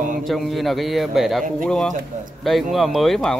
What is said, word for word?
Trông như là cái bể đá cũ đúng không? Đây cũng là mới phải không?